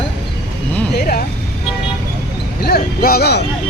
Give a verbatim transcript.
Tira. Ilan? Gaga.